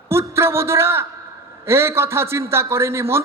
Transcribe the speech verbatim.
পুত্রবধূরা এই কথা চিন্তা করেনি।